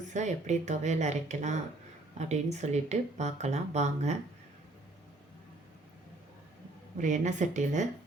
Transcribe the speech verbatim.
எப்படி துவையல் அரைக்கலாம் அப்படின்னு சொல்லிட்டு பார்க்கலாம் வாங்க. ஒரு எண்ணெய் சட்டியில்